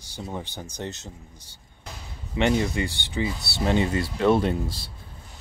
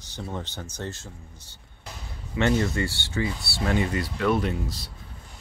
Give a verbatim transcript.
similar sensations. Many of these streets, many of these buildings